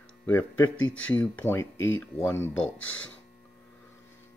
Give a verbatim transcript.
we have fifty-two point eight one volts.